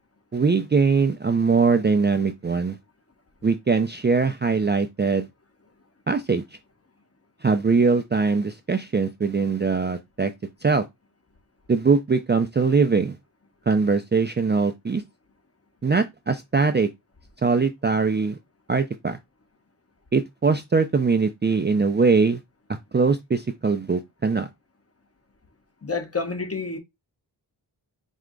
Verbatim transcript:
We gain a more dynamic one. We can share highlighted passage, have real-time discussions within the text itself. The book becomes a living, conversational piece, not a static, solitary artifact. It fosters community in a way a closed physical book cannot. That community